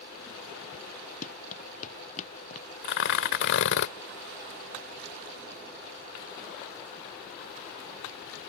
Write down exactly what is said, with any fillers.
(no speech)